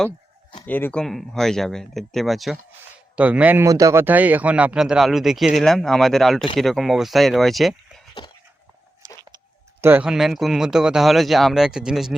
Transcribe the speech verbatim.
এরকম হয়ে যাবে, দেখতে পাচ্ছ। তো মেন মুদ্রা কথাই এখন আপনাদের আলু দেখিয়ে দিলাম, আমাদের আলুটা কীরকম অবস্থায় রয়েছে। তো এখন মেন কোন মুদ্রা কথা হলো যে আমরা একটা জিনিস